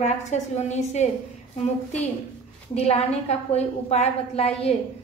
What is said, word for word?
राक्षस योनि से मुक्ति दिलाने का कोई उपाय बतलाइए।